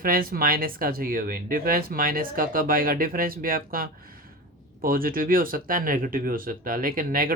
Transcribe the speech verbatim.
Difference minus का चाहिए हुए, डिफरेंस माइनस का कब आएगा? डिफरेंस भी आपका पॉजिटिव भी हो सकता है, नेगेटिव भी हो सकता है, लेकिन नेगेटिव